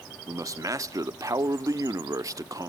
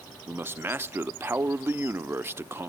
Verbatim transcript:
We must master the power of the universe to calm